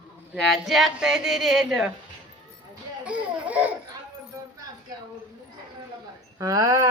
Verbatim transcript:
ರಾಜ್ಯ ಆಗ್ತಾ ಇದ್ದೀರಿ ಏನು? ಹಾ